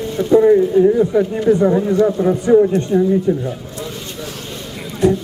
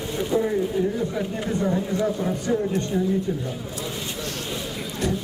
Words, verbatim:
который явился одним из организаторов сегодняшнего митинга.